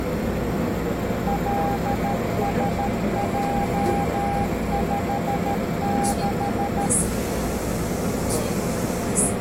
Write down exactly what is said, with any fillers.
(no speech)